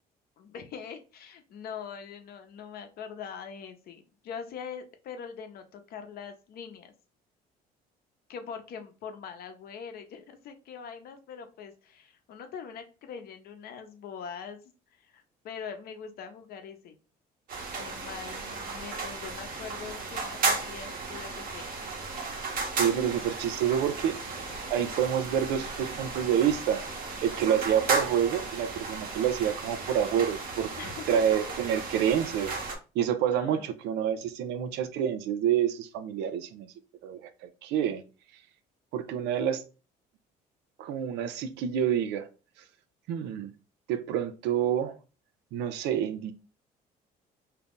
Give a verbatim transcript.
Ve, no, yo no, no me acordaba de ese. Yo hacía, e- pero el de no tocar las líneas, que porque por mal agüero, y yo no sé qué vainas, pero pues uno termina creyendo unas bobadas, pero me gustaba jugar ese, el mal método. Yo me acuerdo que uno lo hacía y lo que sea. Sí, pero súper chistoso porque ahí podemos ver dos, dos puntos de vista. El que lo hacía por juego y la persona que lo hacía como por agüero, por traer, tener creencias. Y eso pasa mucho, que uno a veces tiene muchas creencias de sus familiares y uno dice, pero ¿de acá qué? Porque una de las, como una sí que yo diga, "Hmm, de pronto, no sé, en